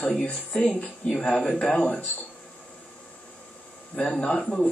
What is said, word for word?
until you think you have it balanced. Then not move